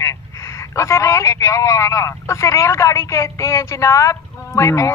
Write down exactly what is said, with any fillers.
उसे रेल उसे रेलगाड़ी कहते हैं जनाब।